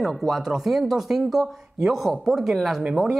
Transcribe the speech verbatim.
cuatrocientos cinco y ojo, porque en las memorias